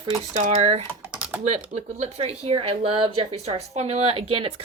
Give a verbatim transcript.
Jeffree Star lip liquid lips right here. I love Jeffree Star's formula. Again, it's